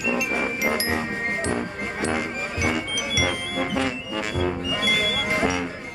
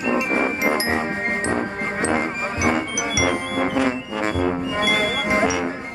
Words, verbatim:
(no speech)